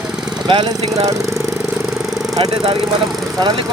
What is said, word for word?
Balancing రాదు. అంటే దానికి మనం సడన్లీ